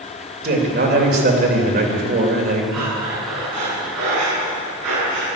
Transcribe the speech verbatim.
Yeah, not having slept any the night before and then